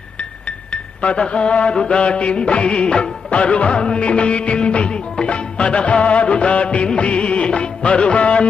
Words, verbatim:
పదహారు దాటింది పరువాన్ని మీటింది, పదహారు దాటింది పరువాన్ని